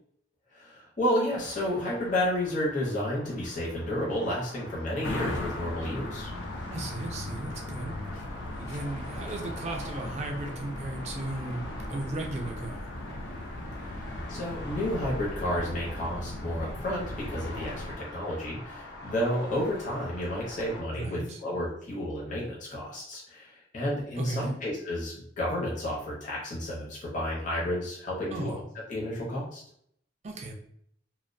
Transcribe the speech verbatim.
Well, yes, so hybrid batteries are designed to be safe and durable, lasting for many years with normal use. I see, I see, that's good. And then how does the cost of a hybrid compare to a regular car? So, new hybrid cars may cost more upfront because of the extra technology, though over time you might save money with Right. lower fuel and maintenance costs. And in some Okay. cases, governments offer tax incentives for buying hybrids, helping to Oh, offset the initial cost. okay.